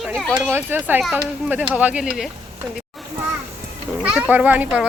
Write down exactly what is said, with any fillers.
आणि परवाच्या सायकल मध्ये हवा गेलेली आहे संदीप. ते परवा आणि परवा